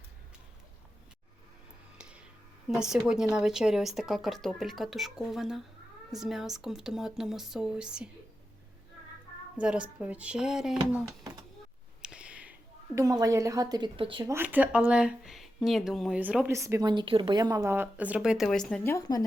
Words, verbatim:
У нас сьогодні на вечері ось така картопелька тушкована з м'яском в томатному соусі. Зараз повечеряємо. Думала я лягати відпочивати, але ні, думаю, зроблю собі манікюр, бо я мала зробити ось на днях.